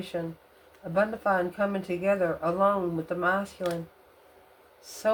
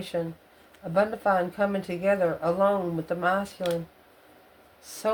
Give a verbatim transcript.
a bonafide coming together alone with the masculine. So